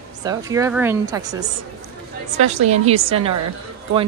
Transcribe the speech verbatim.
So if you're ever in Texas, especially in Houston or going